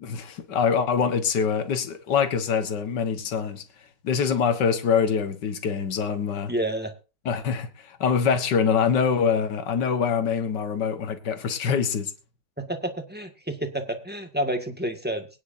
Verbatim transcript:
I, I wanted to uh, this, like I said uh, many times, this isn't my first rodeo with these games. I'm uh, Yeah. I'm a veteran, and I know uh, I know where I'm aiming my remote when I get frustrated. Yeah, that makes complete sense.